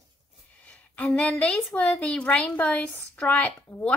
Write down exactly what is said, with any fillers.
And then these were the Rainbow Stripe washi